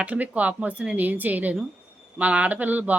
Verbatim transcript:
అట్లా మీకు కోపం వస్తే నేను ఏం చేయలేను. మన ఆడపిల్లలు బా